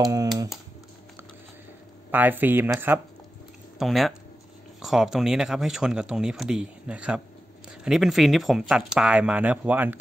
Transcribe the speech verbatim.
ตรงปลายฟิล์มนะครับตรงเนี้ยขอบตรงนี้นะครับให้ชนกับตรงนี้พอดีนะครับอันนี้เป็นฟิล์มที่ผมตัดปลายมานะเพราะว่าอัน